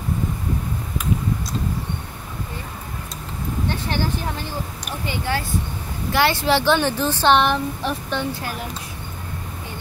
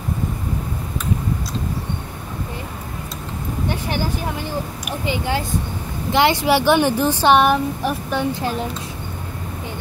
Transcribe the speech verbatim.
Let's challenge, see how many. Okay, guys. Guys, we're gonna do some earth turn challenge.